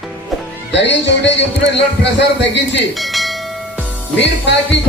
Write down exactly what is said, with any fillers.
దయచేసి ఒకటే చెప్తున్నా, ఇలాంటి ప్రసారం తగ్గించి మీరు పార్టీ